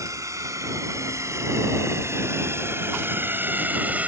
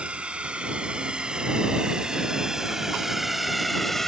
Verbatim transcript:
(no speech)